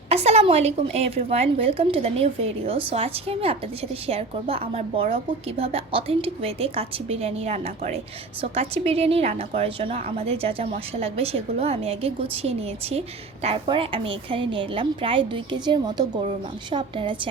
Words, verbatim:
আসসালামু আলাইকুম everyone, welcome to the new video. So আজকে আমি আপনাদের সাথে শেয়ার করব আমার বড় আপু কীভাবে অথেন্টিক ওয়েতে কাচ্চি বিরিয়ানি রান্না করে। সো কাচ্চি বিরিয়ানি রান্না করার জন্য আমাদের যা যা মশলা লাগবে সেগুলো আমি আগে গুছিয়ে নিয়েছি। তারপরে আমি এখানে নিয়ে নিলাম প্রায় দুই কেজির মতো গরুর মাংস। আপনারা